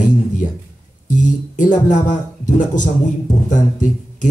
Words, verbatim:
India. Y él hablaba de una cosa muy importante, que